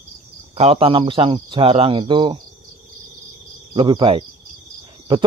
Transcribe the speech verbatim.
kalau tanam pisang jarang itu lebih baik.